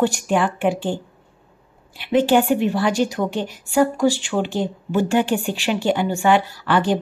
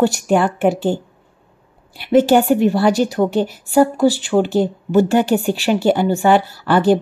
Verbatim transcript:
कुछ त्याग करके, वे कैसे विभाजित होके सब कुछ छोड़ के बुद्धा के शिक्षण के अनुसार आगे